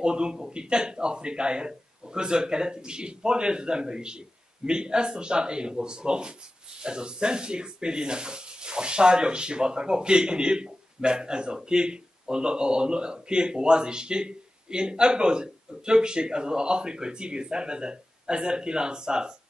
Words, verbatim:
adunk, aki tett Afrikáért, a közel-kelet, és itt pont az emberiség. Még ezt a sár én hoztam, ez a Szent-Exupérynek a sárja sivatag, a kék nép, mert ez a kék, a, a, a kép, oázis kék. Én ebből az a többség, ez az afrikai civil szervezet ezerkilencszáz